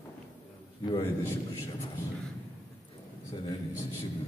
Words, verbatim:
Bir ay dışı kuşamaz. Sen en iyisi şimdi